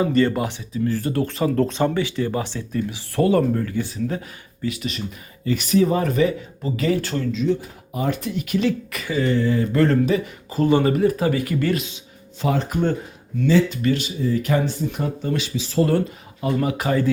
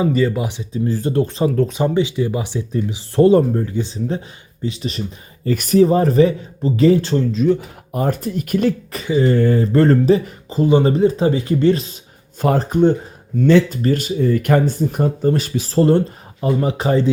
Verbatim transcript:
diye bahsettiğimiz, yüzde doksan doksan beş diye bahsettiğimiz Solon bölgesinde Beşiktaş'ın eksiği var ve bu genç oyuncuyu artı ikilik bölümde kullanabilir. Tabii ki bir farklı, net bir kendisini kanıtlamış bir sol ön almak kaydıyla